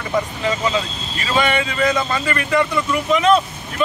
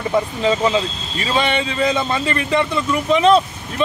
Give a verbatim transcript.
పరిస్థితి నెలకొన్నది. ఇరవై ఐదు వేల మంది విద్యార్థుల గ్రూప్ వన్